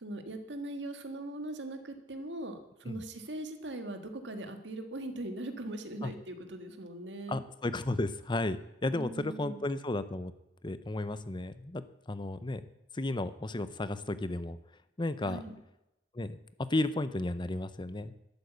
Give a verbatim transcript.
その、やった内容そのものじゃなくっても、そのうん。姿勢自体はどこかでアピールポイントになるかもしれないっあ。ていうことですもんね。あ、そういうことです。はい。いや、でうんもそれほんとうん。にそうだと思って思いますね。だあの、ね、次のお仕事探す時でも、何か、はい。ね、アピールポイントにはなりますよね。